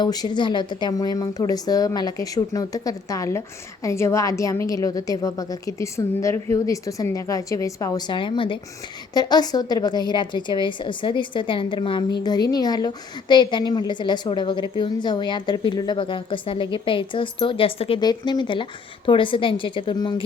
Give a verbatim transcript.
उशीर झाला होता, त्यामुळे मग थोडंसं मला काही शूट नव्हतं करता आलं. आणि जेव्हा आधी आम्ही गेलो होतो तेव्हा बघा किती सुंदर व्ह्यू दिसतो संध्याकाळच्या वेळेस पावसाळ्यामध्ये. तर असो, तर बघा हे रात्रीच्या वेळेस असं दिसतं. त्यानंतर मग आम्ही घरी निघालो. तर येताना म्हटलं चला सोडा वगैरे पिऊन जाऊया. तर पिलूला बघा कसा लगे प्यायचं असतो, जास्त काही देत नाही मी त्याला, थोडंसं त्यांच्या याच्यातून मग